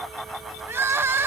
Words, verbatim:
(no speech)